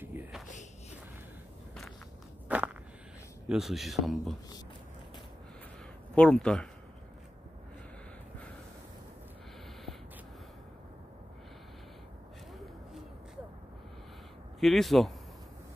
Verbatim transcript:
여섯 시 삼 분 보름달 길 있어.